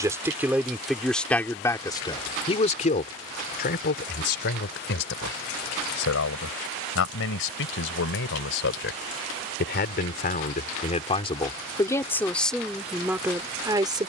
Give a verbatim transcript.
gesticulating figure staggered back a step. He was killed, trampled and strangled instantly, said Oliver. Not many speeches were made on the subject. It had been found inadvisable. Forget so soon, Mother. I suppose